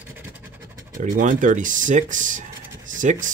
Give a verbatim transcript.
thirty-one, thirty-six, six.